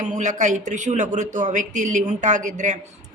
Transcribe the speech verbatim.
ಮೂಲಕ ಈ ತ್ರಿಶೂಲ ಗುರುತು ಆ ವ್ಯಕ್ತಿಯಲ್ಲಿ ಉಂಟಾಗಿದ್ರೆ